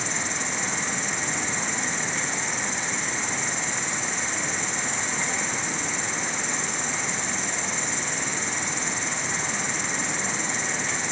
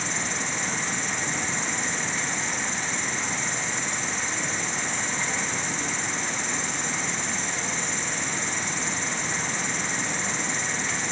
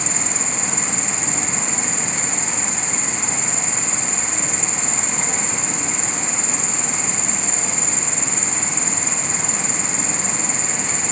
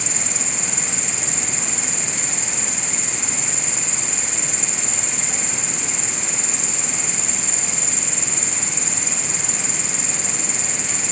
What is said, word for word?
(no speech)